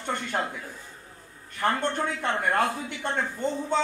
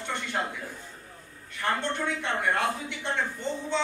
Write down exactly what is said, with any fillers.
অষ্টাশি সাল থেকে সাংগঠনিক কারণে রাজনৈতিক কারণে বহুবার